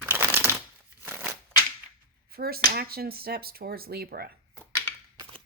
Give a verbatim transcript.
First action steps towards Libra.